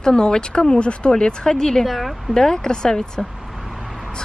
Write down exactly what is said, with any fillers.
Остановочка, мы уже в туалет сходили. Да. Да, красавица?